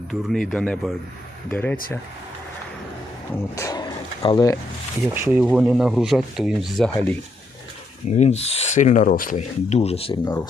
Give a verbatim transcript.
дурний до неба дереться. От. Але якщо його не нагружати, то він взагалі, він сильно рослий, дуже сильно рослий.